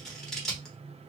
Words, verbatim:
(no speech)